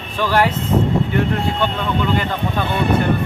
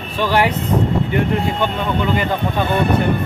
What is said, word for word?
So guys, ভিডিওটো শেষত মই সকলোকে এটা কথা ক'ব বিচাৰোঁ